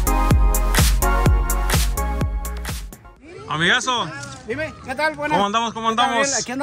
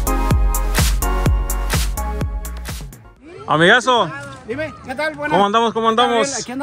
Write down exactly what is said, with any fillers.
Amigazo. Dime, ¿qué tal? Buenas. ¿Cómo andamos? ¿Cómo andamos?